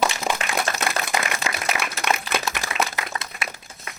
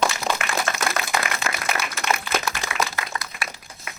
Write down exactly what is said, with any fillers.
(no speech)